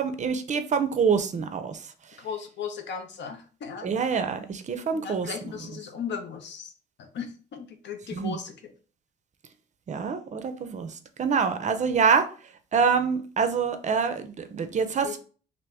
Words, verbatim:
Ich gehe vom Großen aus. Groß große Ganze, ja. Ja, ja, ich gehe vom Ja, vielleicht Großen müssen Sie es aus. unbewusst, die die die große Kippe. Ja, oder bewusst. Genau. Also ja, ähm, also äh, d- jetzt hast